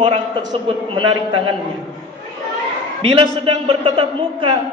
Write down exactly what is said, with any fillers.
orang tersebut menarik tangannya. Bila sedang bertatap muka,